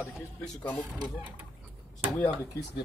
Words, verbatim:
The kids, please, you can move closer. So we have the kids.